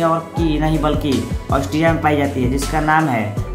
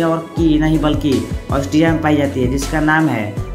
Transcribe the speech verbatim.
और की नहीं बल्कि ऑस्ट्रिया में पाई जाती है, जिसका नाम है